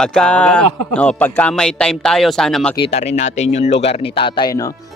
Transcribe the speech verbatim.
Pagka, oh, pagka may time tayo, sana makita rin natin yung lugar ni tatay, no?